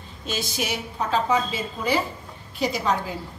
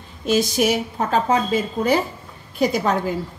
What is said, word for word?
এসে ফটাফট বের করে খেতে পারবেন।